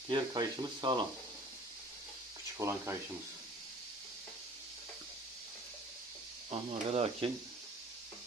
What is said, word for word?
Diğer kayışımız sağlam. Küçük olan kayışımız. Ama ve lakin